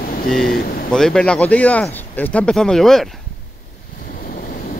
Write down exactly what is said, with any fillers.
Y podéis ver las gotitas, está empezando a llover.